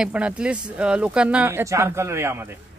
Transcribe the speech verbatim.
पण ॲटलिस्ट लोकांना चार कलर यामध्ये